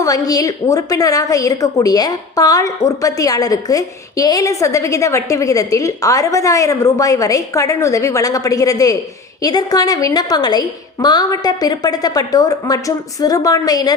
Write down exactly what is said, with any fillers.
வங்கியில் உறுப்பினராக இருக்கக்கூடிய பால் உற்பத்தியாளருக்கு ஏழு சதவிகித வட்டி விகிதத்தில் அறுபதாயிரம் ரூபாய் வரை கடனுதவி வழங்கப்படுகிறது. இதற்கான விண்ணப்பங்களை மாவட்ட பிற்படுத்தப்பட்டோர் மற்றும் சிறுபான்மையினர்